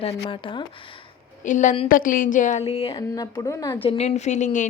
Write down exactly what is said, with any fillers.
అన్నమాట. ఇల్లంతా క్లీన్ చేయాలి అన్నప్పుడు నా జెన్యున్ ఫీలింగ్ ఏంటి